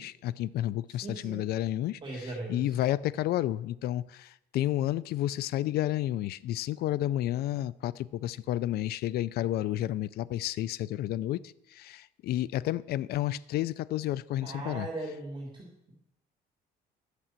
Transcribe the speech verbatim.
aqui em Pernambuco, tem uma cidade uhum. chamada Garanhuns, e vai até Caruaru. Então, tem um ano que você sai de Garanhuns de cinco horas da manhã, quatro e pouco, cinco horas da manhã, e chega em Caruaru, geralmente lá para as seis, sete horas da noite, e até é, é umas treze, quatorze horas correndo sem parar. É muito.